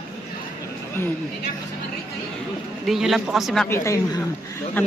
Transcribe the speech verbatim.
Hindi nyo lang po kasi makita yung